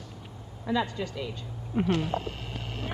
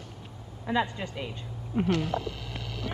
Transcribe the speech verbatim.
And that's just age. Mm-hmm.